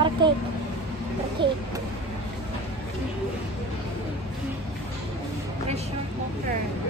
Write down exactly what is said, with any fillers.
Perché? Perché? Lascia un po'.